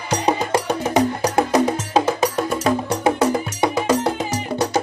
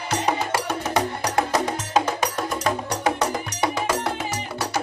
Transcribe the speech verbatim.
(no speech)